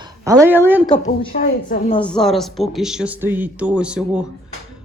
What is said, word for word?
Але ялинка, виходить, в нас зараз поки що стоїть того сього